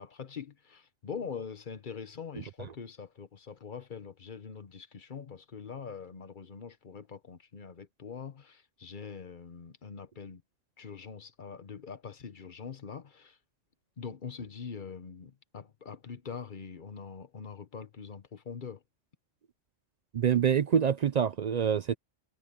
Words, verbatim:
la pratique. Bon, euh, c'est intéressant et je crois que ça peut, ça pourra faire l'objet d'une autre discussion parce que là, euh, malheureusement, je pourrais pas continuer avec toi. J'ai euh, un appel d'urgence à, de- à passer d'urgence là. Donc, on se dit euh, à, à plus tard et on en, on en reparle plus en profondeur. Ben, ben, écoute, à plus tard. Euh,